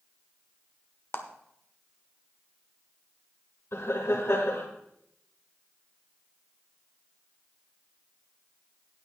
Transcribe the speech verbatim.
(no speech)